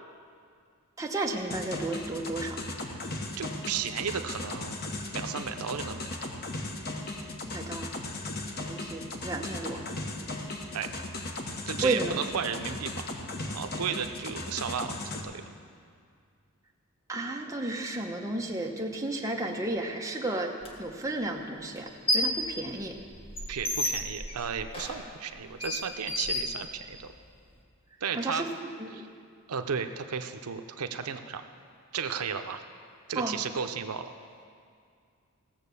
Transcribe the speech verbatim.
它价钱大概多多多少？就便宜的可能两三百刀就能买到。百刀，就是两千多。哎，这这也不能换人民币嘛，啊，贵的你就上万往上都有。啊，到底是什么东西？就听起来感觉也还是个有分量的东西，觉得它不便宜。便不便宜？呃，也不算不便宜吧，这算电器里算便宜的。但是它，呃，对，它可以辅助，它可以插电脑上，这个可以了吧？这个提示够劲爆了。